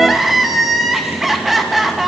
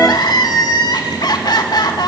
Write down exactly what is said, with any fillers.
(no speech)